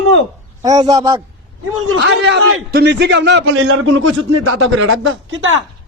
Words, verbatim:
তুমি শিখাও না পালে কোনো কিছু নেই দাদা করে ডাক দা কিতা